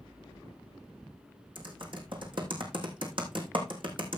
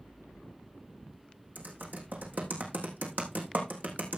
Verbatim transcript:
(no speech)